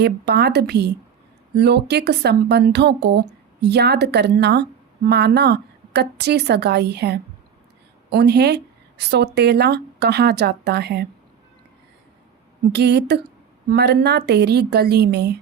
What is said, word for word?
के बाद भी लौकिक संबंधों को याद करना माना कच्ची सगाई है। उन्हें सौतेला कहा जाता है। गीत मरना तेरी गली में।